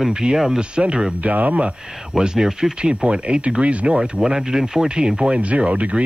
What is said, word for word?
seven p.m., the center of D A M uh, was near fifteen point eight degrees north, one hundred fourteen point zero degrees